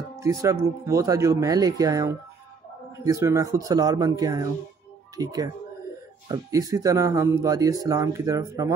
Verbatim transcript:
तीसरा ग्रुप वो था जो मैं लेके आया हूँ, जिसमें मैं ख़ुद सलार बन के आया हूँ। ठीक है, अब इसी तरह हम वादी इस्लाम की तरफ रवाना